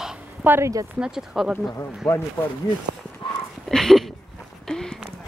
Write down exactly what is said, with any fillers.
Пар идет, значит холодно. Ага, в бане пар есть.